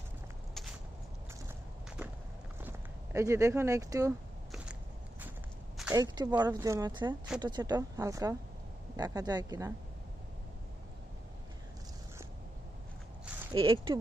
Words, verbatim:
এই যে দেখুন একটু একটু বরফ জমেছে, ছোট ছোট হালকা, দেখা যায় কিনা। এই একটু